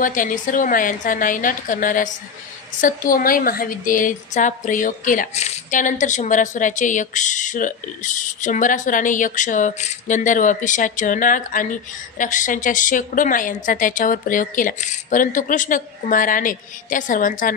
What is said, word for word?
व त्यांनी सर्व मायांचा नायनाट करणाऱ्या सत्वमय महाविद्येचा प्रयोग केला. त्यानंतर शंभरासुराचे यक्ष शंभरासुराने यक्ष, गंधर्व, पिशाच, नाग आणि राक्षसांच्या शेकडो मायांचा त्याच्यावर प्रयोग केला, परंतु कृष्ण कुमाराने त्या सर्वांचा